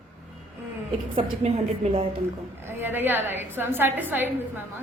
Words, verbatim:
एक एक सब्जेक्ट में हंड्रेड मिला है तुमको. Yeah, yeah, right. So I'm satisfied with my marks.